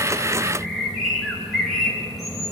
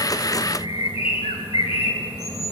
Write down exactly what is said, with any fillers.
(no speech)